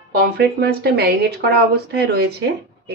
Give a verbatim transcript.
Pomfret মাছটা marinate করা অবস্থায় রয়েছে।